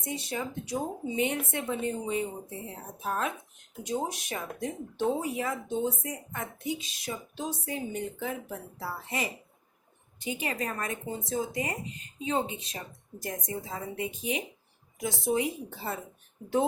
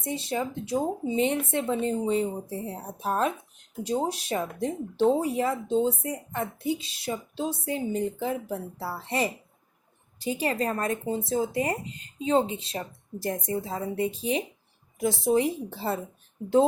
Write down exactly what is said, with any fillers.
ऐसे शब्द जो मेल से बने हुए होते हैं, अर्थात जो शब्द दो या दो से अधिक शब्दों से मिलकर बनता है। ठीक है, वे हमारे कौन से होते हैं? यौगिक शब्द। जैसे उदाहरण देखिए, रसोई घर, दो